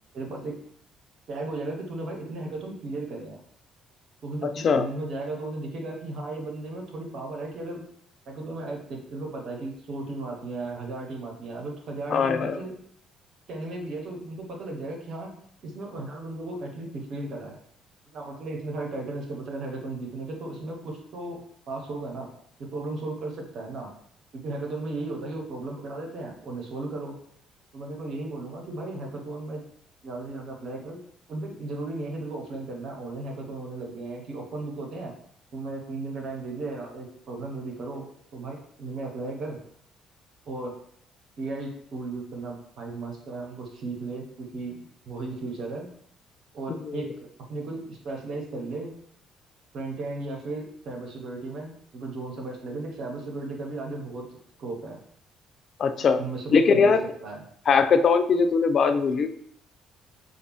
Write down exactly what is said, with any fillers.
तेरे पास एक टैग हो जाएगा कि तूने भाई इतने हैकाथॉन क्लियर कर लिया है। तो फिर जब अच्छा। तेरा रिज्यूमे जाएगा तो उन्हें दिखेगा कि हाँ, ये बंदे में थोड़ी पावर है कि अगर हैकाथॉन में एक- तेरे को पता है कि सौ टीम आती है, हजार टीम आती है, अगर हजार हाँ टीम में यार। से टेन में भी है तो उनको पता लग जाएगा कि हाँ, इसने हजार बंदों को एटलीस्ट डिफेन करा है ना, उसने इतने सारे टाइटल इसके पता है हैकाथॉन जीतने के, तो इसमें कुछ तो पास होगा ना, ये प्रॉब्लम सोल्व कर सकता है ना। क्योंकि हैकाथॉन में यही होता है कि वो प्रॉब्लम करा देते हैं, उन्हें सोल्व करो। तो मैं तो यही बोलूंगा कि भाई हैकाथॉन में ज़्यादा से ज़्यादा अप्लाई कर। कुछ भी जरूरी नहीं है कि तेरे को ऑफलाइन करना है, ऑनलाइन हैकाथॉन होने लग गए हैं कि ओपन बुक होते हैं। तुम्हें तीन दिन का टाइम दे दिया, एक प्रोग्राम रेडी करो, तो भाई इनमें अप्लाई कर। और ए आई टूल यूज करना फाइव मंथ्स का उनको सीख ले, क्योंकि वही फ्यूचर है। और एक अपने को स्पेशलाइज कर ले फ्रंट एंड या फिर साइबर सिक्योरिटी में, उनको जोन से बेस्ट लगे। देख साइबर सिक्योरिटी का भी आगे बहुत स्कोप है, अच्छा, उनमें से कोई लेकिन भी ले यार सकता है। हैकाथॉन की जो तूने बात बोली,